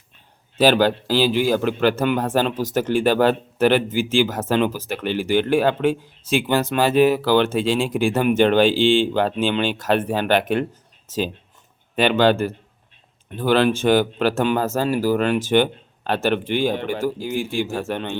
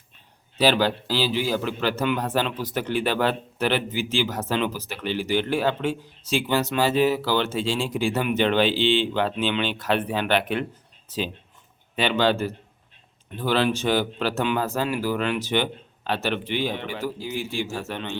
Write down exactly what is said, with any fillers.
ત્યારબાદ અહીંયા જોઈએ આપણે પ્રથમ ભાષાનું પુસ્તક લીધા બાદ તરત દ્વિતીય ભાષાનું પુસ્તક લઈ લીધું, એટલે આપણે સિક્વન્સમાં જ કવર થઈ જાય ને એક રિધમ જળવાય એ વાતની એમણે ખાસ ધ્યાન રાખેલ છે. ત્યારબાદ ધોરણ છ પ્રથમ ભાષા અને ધોરણ છ આ તરફ જોઈએ આપણે તો દ્વિતીય ભાષાનો અહીંયા